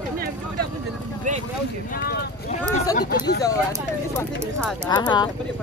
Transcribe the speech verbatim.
Uh-huh.